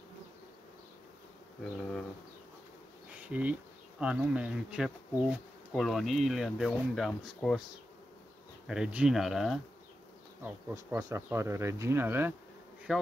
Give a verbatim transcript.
Și anume încep cu coloniile de unde am scos reginele. Au fost scoase afară reginele